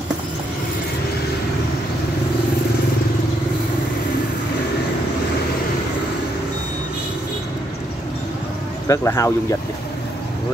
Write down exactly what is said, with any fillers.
Rất là hao dung dịch.